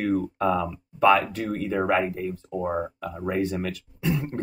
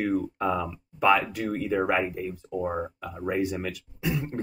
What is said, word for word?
to um, buy do either Ratty Dave's or uh, Ray's image